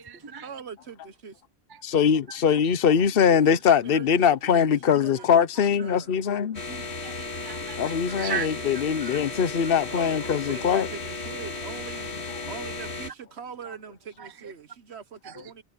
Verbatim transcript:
Carla took the shit. So you, so you, so you saying they start they they not playing because it's Clark's team? That's what you saying? That's what you saying? They they they, they intentionally not playing because of Clark. Only only Lakeisha Carla and them taking it serious. She dropped fucking twenty